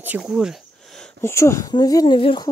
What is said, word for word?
Эти горы. Ну что, ну видно вверху.